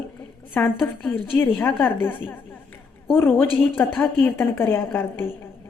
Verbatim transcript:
ਸੰਤ ਫਕੀਰ ਜੀ ਰਿਹਾ ਕਰਦੇ ਸੀ। ਉਹ ਰੋਜ਼ ਹੀ ਕਥਾ ਕੀਰਤਨ ਕਰਿਆ ਕਰਦੇ।